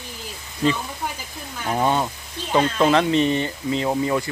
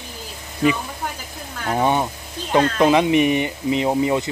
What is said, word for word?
ที่น้องไม่ค่อยจะขึ้นมาอ๋อตรงตรงนั้นมีมีมีโอชิ